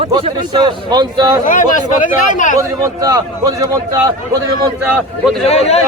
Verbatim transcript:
বত্রিশশো পঞ্চাশ, পঁচিশ পঞ্চাশ, পঁচিশ পঞ্চাশ, পঁচিশ পঞ্চাশ, পঁচিশ পঞ্চাশ, পঁচিশ